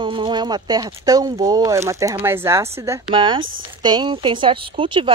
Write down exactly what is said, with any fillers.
Não é uma terra tão boa, é uma terra mais ácida, mas tem, tem certos cultivares